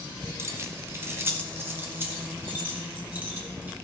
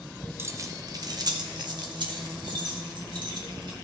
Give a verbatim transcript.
(no speech)